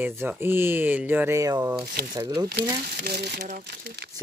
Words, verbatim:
E gli Oreo senza glutine. Gli Oreo tarocchi. Sì.